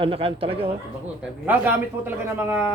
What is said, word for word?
Nakaan talaga, oh. Ah, gamit po talaga ng mga